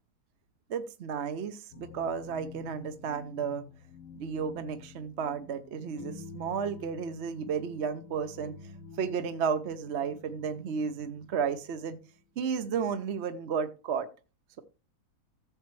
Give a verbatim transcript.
That's nice because I can understand the Rio connection part that it is a small kid, he's a very young person figuring out his life, and then he is in crisis and he is the only one got caught. So